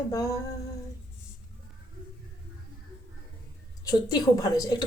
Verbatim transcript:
By. সত্যি খুব ভালো হয়েছে। একটু